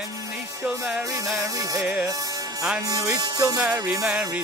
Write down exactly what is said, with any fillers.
And we shall marry, marry here, and we shall marry, marry